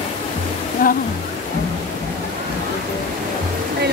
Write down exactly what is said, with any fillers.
đây